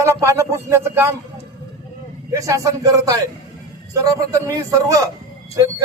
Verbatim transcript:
त्याला पानं पुसण्याचं काम हे शासन करत आहे. सर्वप्रथम मी सर्व शेतकरी